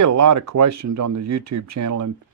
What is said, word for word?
get a lot of questions on the YouTube channel, and